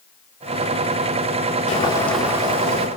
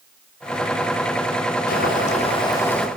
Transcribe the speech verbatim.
(no speech)